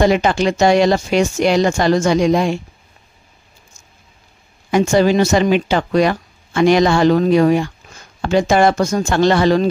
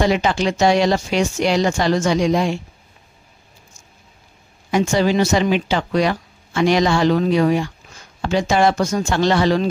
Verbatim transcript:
मसाले टाकले तर याला फेस यायला चालू झालेला आहे. आणि चवीनुसार मीठ टाकूया आणि याला हलवून घेऊया. आपल्या तळापासून चांगलं हलवून